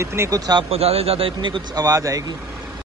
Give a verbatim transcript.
इतनी कुछ आपको ज्यादा से ज्यादा इतनी कुछ आवाज आएगी।